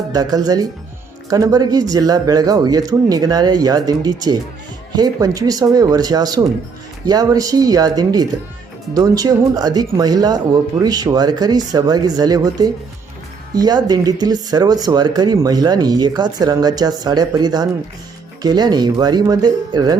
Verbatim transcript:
दाखल झाली। कणबर्गी जिल्हा बेळगाव येथून निघणाऱ्या या दिंडीचे हे पंचवीसावे वर्ष असून यावर्षी या दिंडीत दोनशेहून अधिक महिला व पुरुष वारकरी सहभागी झाले होते। या दिंडीतील सर्वच वारकरी महिलांनी एकाच रंगाच्या साड्या परिधान केल्याने वारीमध्ये रंग